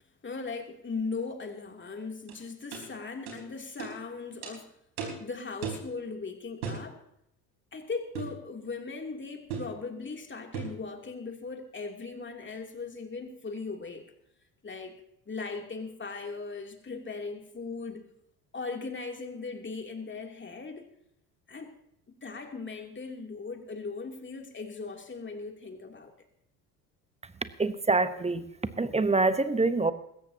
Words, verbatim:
No, like no alarms, just the sun and the sounds of the household waking up. I think uh, women, they probably started working before everyone else was even fully awake. Like lighting fires, preparing food, organizing the day in their head. And that mental load alone feels exhausting when you think about it. Exactly. And imagine doing all.